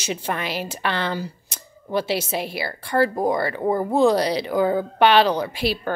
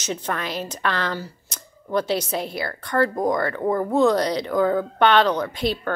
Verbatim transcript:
should find um, what they say here, cardboard or wood or bottle or paper